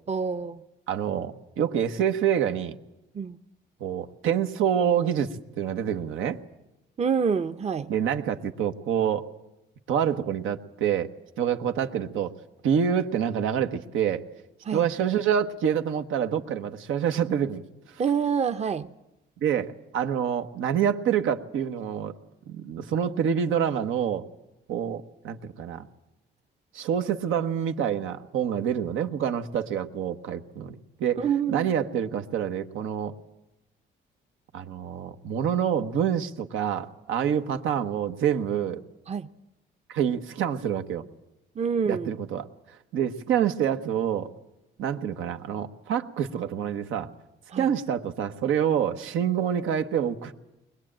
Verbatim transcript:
おお。あの、よく エスエフ 映画に、うん。こう、転送技術っていうのが出てくるのね。うん、はい。で、何かっていうと、こう、とあるところに立って、人がこう立ってると、ビューってなんか流れてきて、人がはい。シュワシュワシュワって消えたと思ったら、どっかでまたシュワシュワシュワって出てくる。ああ、はい。で、あの、何やってるかっていうのを、そのテレビドラマの、こう、なんていうのかな、小説版みたいな本が出るのね。他の人たちがこう書くのに。うで、何やん。ってるかしたらね、この、あの、ものの分子とか、ああいうパターンを全部、はい。かいスキャンするわけよ。うやってるん。ことは。で、スキャンしたやつを、なんていうのかな、あの、ファックスとかと同じでさ、スキャンはい。した後さ、それを信号に変えて送